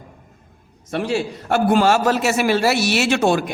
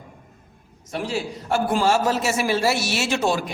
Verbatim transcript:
समझे। अब घुमाव बल कैसे मिल रहा है, ये जो टॉर्क है